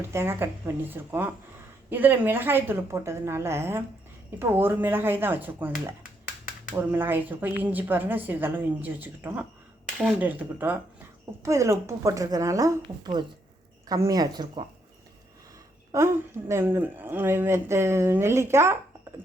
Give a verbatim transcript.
தேங்காய் கட் பண்ணி வச்சுருக்கோம். இதில் மிளகாய் தூள் போட்டதுனால இப்போ ஒரு மிளகாய் தான் வச்சுருக்கோம். இதில் ஒரு மிளகாய் வச்சுருக்கோம். இஞ்சி பாருங்கள், சிறிதளவு இஞ்சி வச்சுக்கிட்டோம். பூண்டு எடுத்துக்கிட்டோம். உப்பு இதில் உப்பு போட்டிருக்கிறதுனால உப்பு கம்மியாக வச்சுருக்கோம். நெல்லிக்காய்,